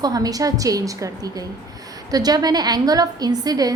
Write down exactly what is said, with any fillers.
को हमेशा चेंज करती गई। तो जब मैंने एंगल ऑफ इंसिडेंस